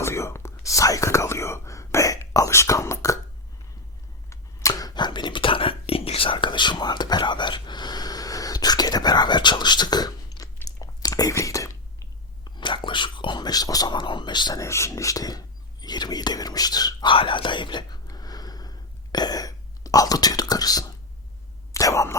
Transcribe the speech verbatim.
kalıyor, saygı kalıyor ve alışkanlık. Yani benim bir tane İngiliz arkadaşım vardı, beraber Türkiye'de beraber çalıştık. Evliydi. Yaklaşık on beş, o zaman on beş sene, şimdi işte yirmiyi devirmiştir. Hala da evli. Ee, aldatıyordu karısını. Devamlı